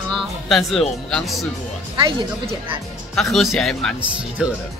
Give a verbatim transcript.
啊，但是我们刚试过了，它一点都不简单，它喝起来蛮奇特的。